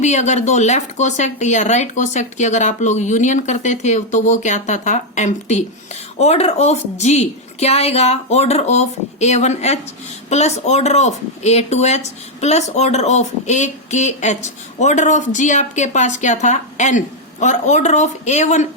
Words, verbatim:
भी अगर दो लेफ्ट कोसेक्ट या राइट कोसेक्ट की अगर आप लोग यूनियन करते थे तो वो क्या आता था, एम्प्टी। ऑर्डर ऑफ जी क्या आएगा, order of A one H plus order of A to H plus order of ए के एच। ऑर्डर ऑफ जी आपके पास क्या था, एन, और ऑर्डर ऑफ ए वन